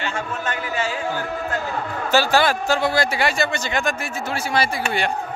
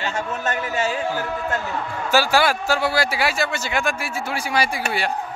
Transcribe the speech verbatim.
तर चला तर बघूया ते गायच्या कशी खातात त्याची थोडीशी माहिती घेऊया.